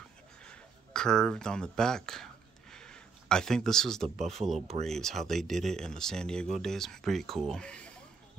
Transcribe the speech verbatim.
curved on the back. I think this is the Buffalo Braves, how they did it in the San Diego days. Pretty cool.